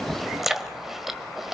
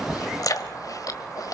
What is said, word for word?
(no speech)